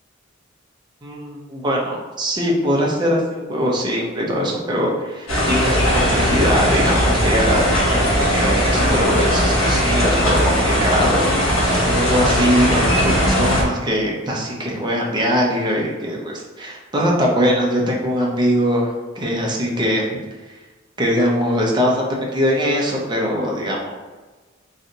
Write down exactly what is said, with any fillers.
Mm, Bueno, sí, podrá ser así un juego simple y todo eso, pero sin la necesidad, digamos, de la de ese juego es así, es un juego complicado. Tengo así amigos, personas que así que juegan diario y que pues no son tan buenos. Yo tengo un amigo que así que, que digamos está bastante metido en eso, pero digamos.